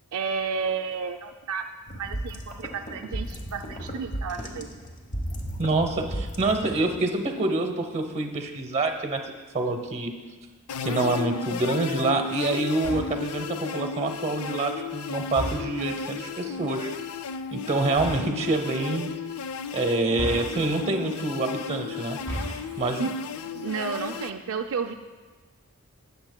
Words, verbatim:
É, não tá, mas assim, encontrei bastante gente, bastante turista lá também. Nossa, nossa, eu fiquei super curioso porque eu fui pesquisar, que né, falou que, que não é muito grande lá, e aí eu acabei vendo que a população atual de lá tipo, não passa de oitocentas pessoas. Então realmente é bem. É, assim, não tem muito habitante, né? Mas. Não, não tem. Pelo que eu vi,